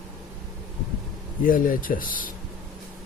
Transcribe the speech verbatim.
E L H S